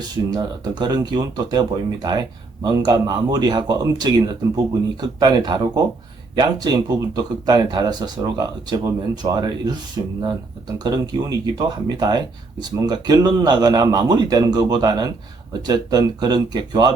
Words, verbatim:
수 있는 어떤 그런 기운도 되어 보입니다. 뭔가 마무리하고 음적인 어떤 부분이 극단에 다르고 양적인 부분도 극단에 달아서 서로가 어찌 보면 조화를 이룰 수 있는 어떤 그런 기운이기도 합니다. 그래서 뭔가 결론 나거나 마무리되는 것보다는 어쨌든 그런 게 교합